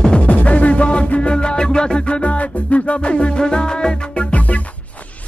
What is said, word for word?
Everybody feel like rushing tonight. Do some music tonight.